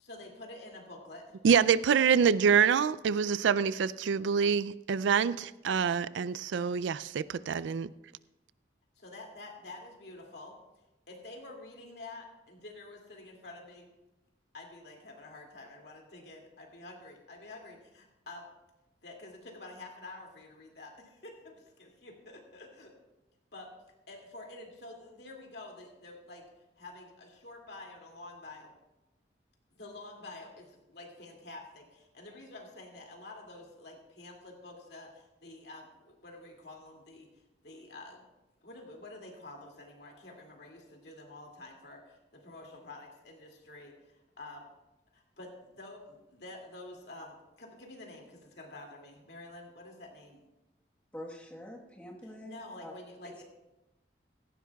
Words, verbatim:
So they put it in a booklet? Yeah, they put it in the journal. It was a seventy-fifth Jubilee event, uh, and so, yes, they put that in. So that, that, that is beautiful. If they were reading that and dinner was sitting in front of me, I'd be like having a hard time. I'd want to dig in. I'd be hungry. I'd be hungry. Uh, that because it took about a half an hour for you to read that. I'm just kidding you. But and for and so there we go. The, the like having a short bio and a long bio. The long bio is like fantastic, and the reason I'm saying that, a lot of those like pamphlet books, uh, the uh, what do we call them? The the uh, what do what do they call those anymore? I can't remember. I used to do them all the time for the promotional products industry. Uh, but though that those um, come, give me the name because it's gonna bother me. Marilyn, what is that name? Brochure, pamphlet. No, like uh, when you like.